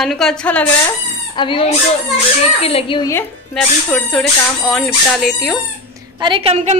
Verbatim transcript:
अनु को अच्छा लग रहा है, अभी वो उनको देख के लगी हुई है। मैं अपने थोड़े थोड़े काम और निपटा लेती हूँ। अरे कम कम